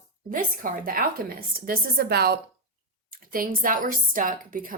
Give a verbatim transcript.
this card, the Alchemist. This is about things that were stuck becoming